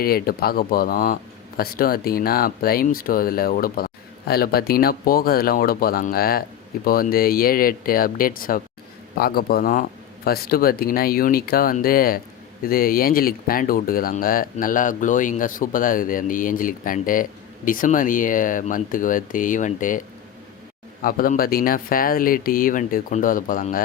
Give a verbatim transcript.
எட்டு பார்க்க போகிறோம். ஃபஸ்ட்டு பார்த்திங்கன்னா ப்ரைம் ஸ்டோரில் விட போகிறோம். அதில் பார்த்திங்கன்னா போகிறதுலாம் விட போகிறாங்க. இப்போ வந்து ஏழு எட்டு அப்டேட்ஸ் பார்க்க போகிறோம். ஃபஸ்ட்டு பார்த்திங்கன்னா யூனிக்காக வந்து இது ஏஞ்சலிக் பேண்ட் விட்டுக்கிறாங்க. நல்லா க்ளோயிங்காக சூப்பராக இருக்குது அந்த ஏஞ்சலிக் பேண்ட்டு. டிசம்பர் மந்த்துக்கு வருது ஈவெண்ட்டு. அப்புறம் பார்த்திங்கன்னா ஃபேர்லிட்டி ஈவெண்ட்டு கொண்டு வர போகிறாங்க.